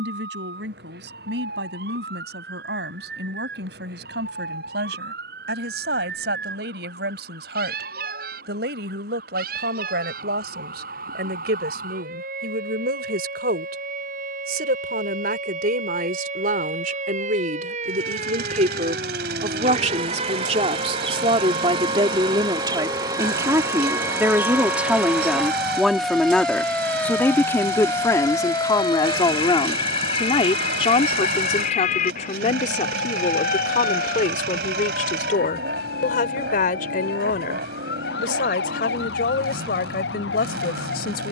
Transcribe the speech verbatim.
individual wrinkles made by the movements of her arms in working for his comfort and pleasure. At his side sat the lady of Remsen's heart, the lady who looked like pomegranate blossoms and the gibbous moon. He would remove his coat, sit upon a macadamized lounge, and read in the evening paper of Russians and Japs slaughtered by the deadly linotype. In Kharkiv, there is little telling them one from another, so they became good friends and comrades all around. Tonight, John Perkins encountered a tremendous upheaval of the commonplace when he reached his door. You'll have your badge and your honor. Besides, having the jolliest lark I've been blessed with since we